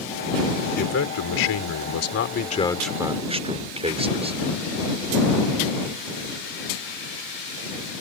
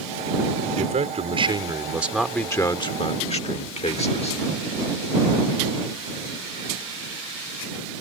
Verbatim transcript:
The effect of machinery must not be judged by extreme cases.